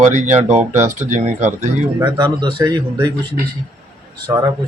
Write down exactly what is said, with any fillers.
ਵਾਰੀ ਜਾਂ dope test ਜਿਵੇਂ ਕਰਦੇ ਸੀ। ਮੈਂ ਤੁਹਾਨੂੰ ਦੱਸਿਆ ਜੀ ਹੁੰਦਾ ਹੀ ਕੁਛ ਨਹੀਂ ਸੀ, ਸਾਰਾ ਕੁਛ